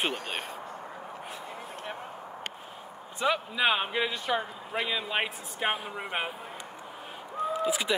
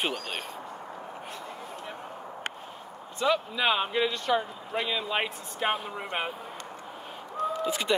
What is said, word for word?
Tulip leaf. What's up? No, I'm gonna just start bringing in lights and scouting the room out. Let's get the